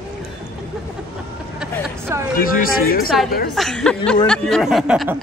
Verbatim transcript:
So Did you see us excited to see you? You weren't. You were